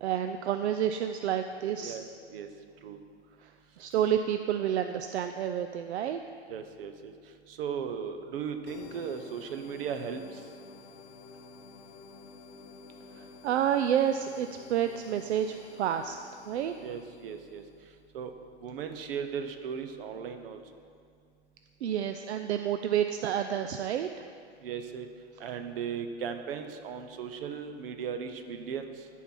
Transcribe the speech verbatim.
And conversations like this, Yes, yes, true. slowly people will understand everything, right? Yes, yes, yes. So, do you think uh, social media helps? Uh, yes, it spreads message fast, right? Yes, yes, yes. So, women share their stories online also. Yes, and they motivates the others, right? Yes, eh, and uh, campaigns on social media reach millions.